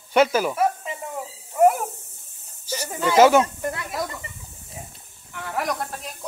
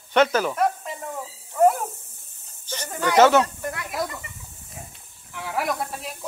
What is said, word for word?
Suéltelo. Suéltelo. Oh. Recaudo. Recaudo. Agárralo, que está bien.